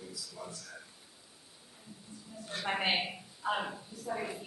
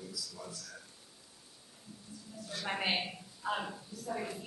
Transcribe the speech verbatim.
weeks and months ahead. If I may, um, you said it was